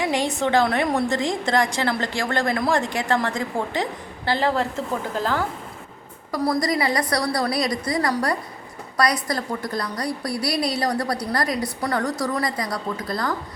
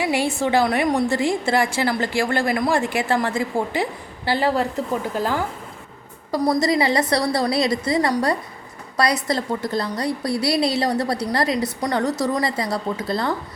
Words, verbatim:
நெய் சூடாகணுமே முந்திரி திராட்சை நம்மளுக்கு எவ்வளோ வேணுமோ அதுக்கேற்ற மாதிரி போட்டு நல்லா வறுத்து போட்டுக்கலாம். இப்போ முந்திரி நல்லா செவந்தவுடனே எடுத்து நம்ம பாயசத்தில் போட்டுக்கலாங்க. இப்போ இதே நெய்யில் வந்து பார்த்திங்கன்னா ரெண்டு ஸ்பூன் அளவு துருவன தேங்காய் போட்டுக்கலாம்.